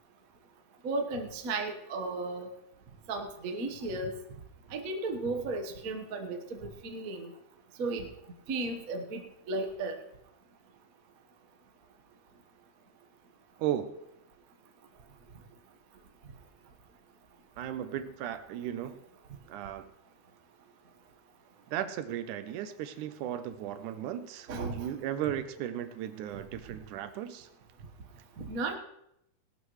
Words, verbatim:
Pork and chive uh, sounds delicious. I tend to go for a shrimp and vegetable filling, so it feels a bit lighter. Oh, I'm a bit fat, you know. Uh, that's a great idea, especially for the warmer months. Do you ever experiment with uh, different wrappers? Not